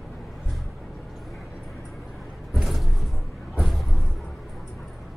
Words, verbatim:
(no speech)